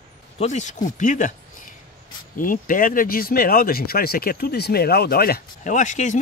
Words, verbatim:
toda esculpida em pedra de esmeralda, gente. Olha, isso aqui é tudo esmeralda, olha. Eu acho que é esmeralda.